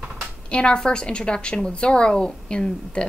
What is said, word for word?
in our first introduction with Zoro in the